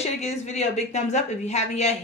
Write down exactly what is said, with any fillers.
Make sure to give this video a big thumbs up if you haven't yet.